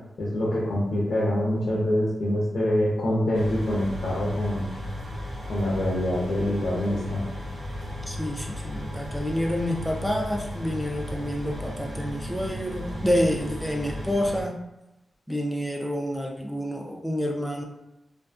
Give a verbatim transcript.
Es lo que complica, digamos, muchas veces que uno esté contento y conectado con, con la realidad del lugar donde está. Sí, sí, sí. Acá vinieron mis papás, vinieron también los papás de mi suegro, de, de mi esposa, vinieron algunos, un hermano